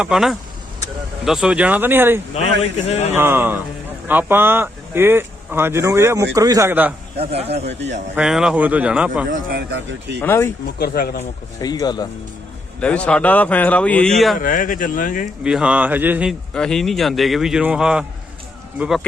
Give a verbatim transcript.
ਆਪਾਂ ਨਾ ਦੱਸੋ ਜਾਣਾ ਤਾਂ ਨਹੀਂ ਹਲੇ ਨਾ ਬਾਈ ਕਿਸੇ ਹਾਂ ਆਪਾਂ ਇਹ ਹਾਂ ਜਿਹਨੂੰ ਇਹ ਮੁੱਕਰ ਵੀ ਸਕਦਾ ਫੈਸਲਾ ਹੋਏ ਤੋਂ ਜਾਣਾ ਆਪਾਂ ਹਨਾ ਵੀ ਮੁੱਕਰ ਸਕਦਾ ਮੁੱਕਰ ਸਹੀ ਗੱਲ ਆ ਲੈ ਵੀ ਸਾਡਾ ਤਾਂ ਫੈਸਲਾ ਵੀ ਇਹੀ ਆ ਰਹਿ ਕੇ ਚੱਲਾਂਗੇ ਵੀ ਹਾਂ ਹਜੇ ਅਸੀਂ ਅਸੀਂ ਨਹੀਂ ਜਾਂਦੇ ਕਿ ਵੀ ਜਦੋਂ ਆਹ